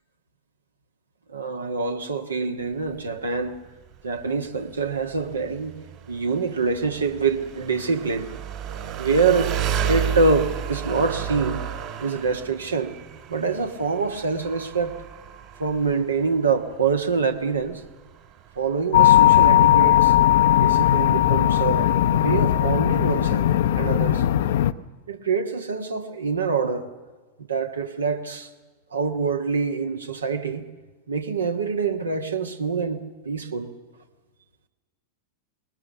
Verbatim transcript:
Uh, I also feel that uh, Japan, Japanese culture has a very unique relationship with discipline, where it uh, is not seen as a restriction but as a form of self-respect from maintaining the personal appearance, following the social etiquettes, discipline becomes a way of honoring oneself and others. It creates a sense of inner order that reflects outwardly in society, making everyday interactions smooth and peaceful.